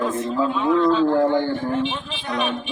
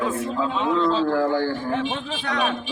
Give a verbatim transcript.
আলাইহিম